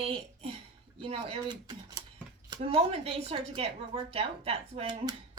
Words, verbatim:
they, you know, it would, the moment they start to get worked out, that's when